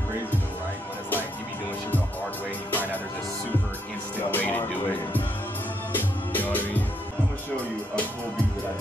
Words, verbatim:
crazy though, right? When it's like you be doing shit the hard way and you find out there's a super instant way to do it. You know what I mean? I'm gonna show you a cool beat that I